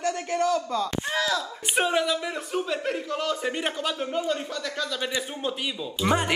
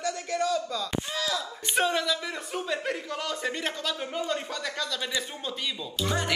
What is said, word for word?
Guardate che roba! Ah! Sono davvero super pericolose, mi raccomando non lo rifate a casa per nessun motivo. Ma